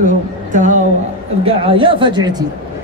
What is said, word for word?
تهاوى القاعة يا فجعتي.